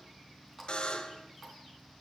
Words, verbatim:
(no speech)